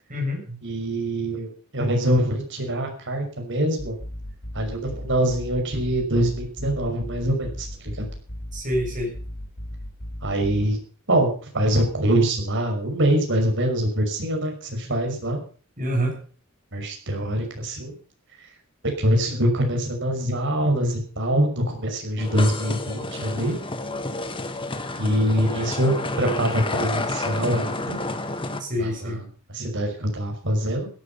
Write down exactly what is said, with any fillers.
Uhum. E eu resolvi tirar a carta mesmo ali no finalzinho de dois mil e dezenove, mais ou menos, tá ligado? Sei, sei. Aí, bom, faz o curso lá, um mês mais ou menos, o cursinho, né, que você faz lá, Aham. parte teórica, assim. Depois fui começando as aulas e tal, no comecinho de dois mil e vinte ali. E nisso eu trampava aqui presencial lá Sei, sei. na, na cidade que eu tava fazendo.